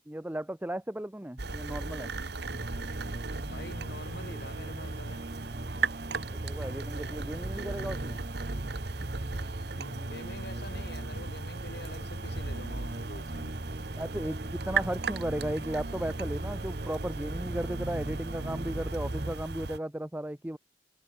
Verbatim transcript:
ये तो लैपटॉप चलाया इससे पहले तूने, ये नॉर्मल है? भाई नॉर्मल ही था मेरे पास। तो तेरे को एडिटिंग के लिए गेमिंग नहीं करेगा उसमें? गेमिंग ऐसा नहीं है, मैं गेमिंग के लिए अलग से पीसी ले लूँगा। अच्छा एक कितना खर्च क्यों करेगा? एक लैपटॉप ऐसा लेना जो प्रॉपर गेमिंग भी कर दे, तेरा एडिटिंग का काम भी कर दे, ऑफिस का काम भी हो जाएगा तेरा सारा एक ही